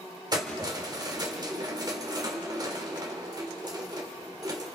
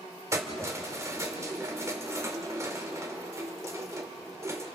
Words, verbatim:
(no speech)